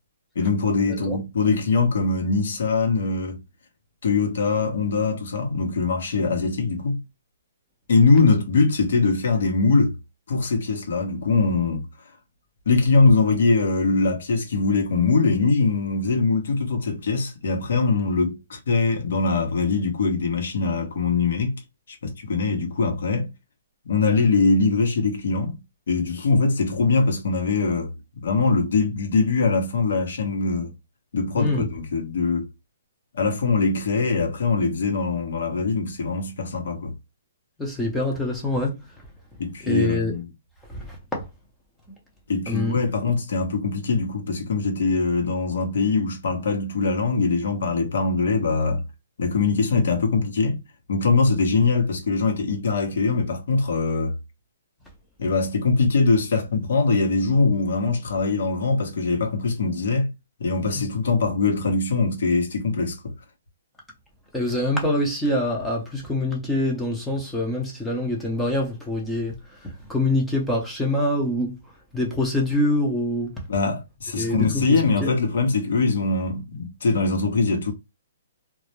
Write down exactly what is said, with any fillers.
Et donc pour des, D'accord. pour des clients comme euh, Nissan, euh, Toyota, Honda, tout ça, donc le marché asiatique du coup. Et nous, notre but, c'était de faire des moules pour ces pièces-là. Du coup, on- les clients nous envoyaient euh, la pièce qu'ils voulaient qu'on moule et nous, on faisait le moule tout autour de cette pièce. Et après, on le crée dans la vraie vie, du coup, avec des machines à commande numérique. Je sais pas si tu connais. Et du coup, après, on allait les livrer chez les clients. Et du coup, en fait, c'était trop bien parce qu'on avait euh, vraiment le dé- du début à la fin de la chaîne euh, de prod, quoi. Hmm. Donc, euh, de, à la fois, on les créait et après, on les faisait dans, dans la vraie vie. Donc, c'est vraiment super sympa, quoi. Ça, c'est hyper intéressant, ouais. Et puis, euh, Et et puis hum, ouais, par contre, c'était un peu compliqué du coup, parce que comme j'étais euh, dans un pays où je parle pas du tout la langue et les gens parlaient pas anglais, bah, la communication était un peu compliquée. Donc, l'ambiance était géniale parce que les gens étaient hyper accueillants, mais par contre, euh, et bah, c'était compliqué de se faire comprendre. Et il y a des jours où vraiment je travaillais dans le vent parce que j'avais pas compris ce qu'on me disait. Et on passait tout le temps par Google Traduction, donc c'était c'était complexe, quoi. et vous avez même pas réussi à, à plus communiquer dans le sens, euh, même si la langue était une barrière, vous pourriez communiquer par schéma ou des procédures ou Bah, c'est ce des, qu'on des trucs qui essayait, mais en fait, expliquaient. le problème, c'est qu'eux, ils ont, tu sais, dans les entreprises, il y a tout